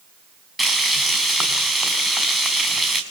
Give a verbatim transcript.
(no speech)